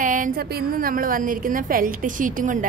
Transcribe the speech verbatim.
Friends, അപ്പോൾ ഇന്ന് നമ്മൾ വന്നിരിക്കുന്ന ഫെൽറ്റ് ഷീറ്റും കൊണ്ടാണ്.